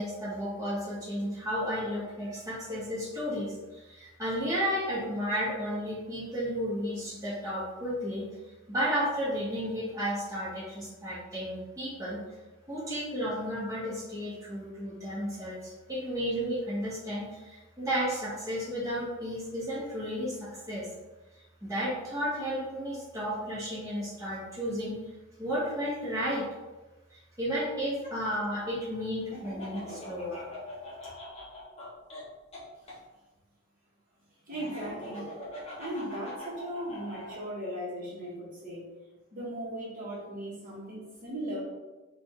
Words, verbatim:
Yes, the book also changed how I look at success stories. Earlier, I admired only people who reached the top quickly, but after reading it, I started respecting people who take longer but stay true to themselves. It made me understand that success without peace isn't really success. That thought helped me stop rushing and start choosing what felt right, even if uh, it meant moving slower. Exactly. And that's such a mature realization, I could say. The movie taught me something similar